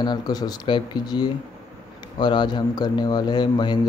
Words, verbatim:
Channel को subscribe कीजिए। और आज हम करने वाले हैं महिंद्रा